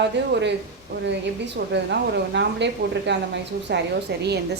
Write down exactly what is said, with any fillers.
அதாவது ஒரு ஒரு எப்படி சொல்கிறதுனா ஒரு நாமளே போட்டிருக்க அந்த மைசூர் சாரியோ சரி, எந்த